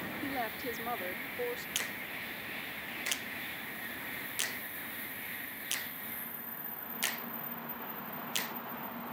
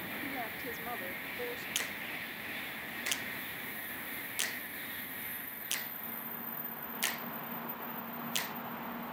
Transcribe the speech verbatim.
He left his mother forced.